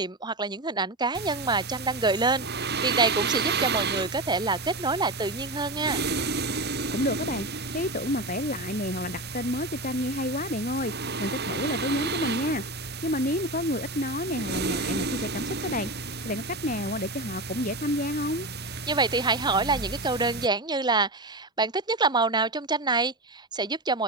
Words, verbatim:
niệm hoặc là những hình ảnh cá nhân mà tranh đang gợi lên. Việc này cũng sẽ giúp cho mọi người có thể là kết nối lại tự nhiên hơn nha. Cũng được các bạn, cái ý tưởng mà vẽ lại nè hoặc là đặt tên mới cho tranh nghe hay quá bạn ơi. Mình sẽ thử là với nhóm của mình nha. Nhưng mà nếu mà có người ít nói nè hoặc là ngại mà chia sẻ cảm xúc các bạn, thì bạn có cách nào để cho họ cũng dễ tham gia không? Như vậy thì hãy hỏi là những cái câu đơn giản như là "Bạn thích nhất là màu nào trong tranh này?" sẽ giúp cho mọi